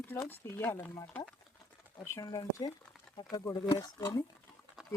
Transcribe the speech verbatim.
Flowers తీయాలన్నమాట. వర్షంలోంచి పక్క గొడుగు వేసుకొని